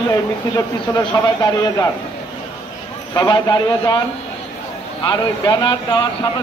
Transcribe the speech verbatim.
এই মিছিলের পিছনে সবাই দাঁড়িয়ে যান, সবাই দাঁড়িয়ে যান। আর ওই ব্যানার দেওয়ার সাথে